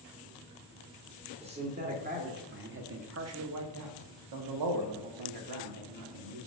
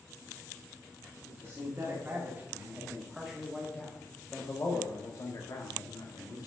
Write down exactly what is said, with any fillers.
The synthetic fabric, I can partially wipe out, but the lower levels underground, there's nothing to use.